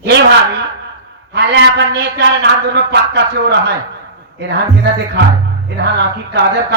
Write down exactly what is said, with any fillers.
हे भाभी हाले अपन ने चार ना दोनों पक्का चोर है इन्हां के ना दिखाए इन्हां आंखी काजर